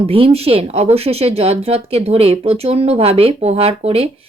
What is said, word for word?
ভীমসেন অবশেষে যশরথকে ধরে প্রচণ্ডভাবে প্রহার করে